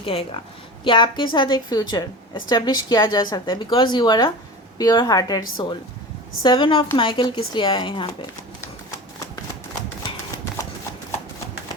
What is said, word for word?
कहेगा कि आपके साथ एक फ्यूचर एस्टेब्लिश किया जा सकता है, because you are a pure hearted soul. Seven of Michael किस लिए आया है यहाँ पे?